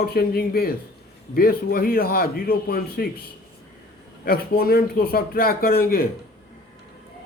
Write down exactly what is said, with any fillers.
Changing base, base वही रहा zero point six. Exponent को सब्ट्रैक्ट करेंगे